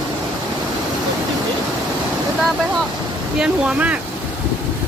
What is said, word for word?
ตาไปเถอะเวียนหัวมาก